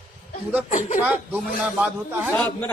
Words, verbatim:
पूरा परीक्षा दो महीना बाद होता है।